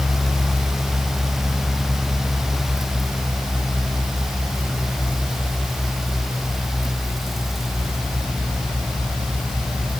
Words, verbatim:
(no speech)